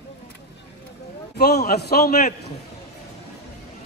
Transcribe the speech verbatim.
À cent mètres.